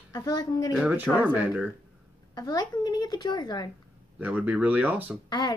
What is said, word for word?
I feel like I'm gonna they get have the a Charmander. Charizard. I feel like I'm gonna get the Charizard. That would be really awesome. I had